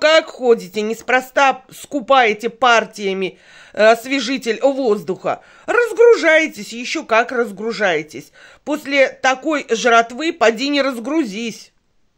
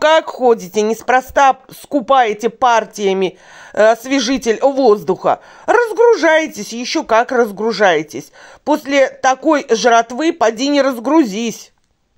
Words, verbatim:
Как ходите, неспроста скупаете партиями э, освежитель воздуха? Разгружаетесь, еще как разгружаетесь. После такой жратвы поди не разгрузись.